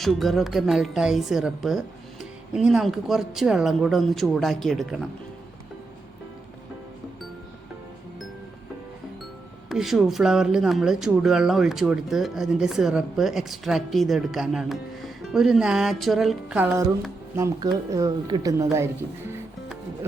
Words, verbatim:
ഷുഗറൊക്കെ മെൽട്ടായി സിറപ്പ്. ഇനി നമുക്ക് കുറച്ച് വെള്ളം കൂടെ ഒന്ന് ചൂടാക്കി എടുക്കണം. ഈ ഷൂ ഫ്ലവറിൽ നമ്മൾ ചൂടുവെള്ളം ഒഴിച്ചു കൊടുത്ത് അതിൻ്റെ സിറപ്പ് എക്സ്ട്രാക്റ്റ് ചെയ്തെടുക്കാനാണ്. ഒരു നാച്ചുറൽ കളറും നമുക്ക് കിട്ടുന്നതായിരിക്കും.